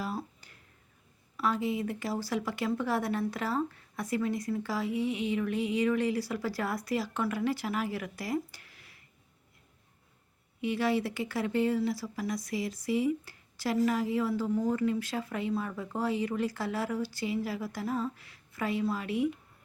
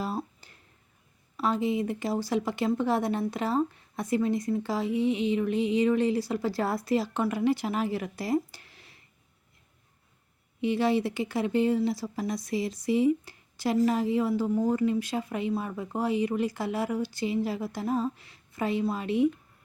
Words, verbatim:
ಹಾಗೆ ಇದಕ್ಕೆ ಅವು ಸ್ವಲ್ಪ ಕೆಂಪಗಾದ ನಂತರ ಹಸಿಮೆಣಸಿನಕಾಯಿ, ಈರುಳ್ಳಿ ಈರುಳ್ಳಿಯಲ್ಲಿ ಸ್ವಲ್ಪ ಜಾಸ್ತಿ ಹಾಕ್ಕೊಂಡ್ರೆ ಚೆನ್ನಾಗಿರುತ್ತೆ. ಈಗ ಇದಕ್ಕೆ ಕರಿಬೇವಿನ ಸೊಪ್ಪನ್ನು ಸೇರಿಸಿ ಚೆನ್ನಾಗಿ ಒಂದು ಮೂರು ನಿಮಿಷ ಫ್ರೈ ಮಾಡಬೇಕು. ಆ ಈರುಳ್ಳಿ ಕಲರು ಚೇಂಜ್ ಆಗೋ ತನಕ ಫ್ರೈ ಮಾಡಿ